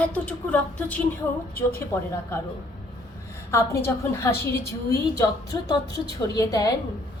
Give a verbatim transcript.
এতটুকু রক্ত চিহ্নও চোখে পড়ে না কারো। আপনি যখন হাসির জুই যত্র তত্র ছড়িয়ে দেন,